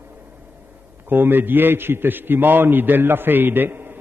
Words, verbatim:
come dieci testimoni della fede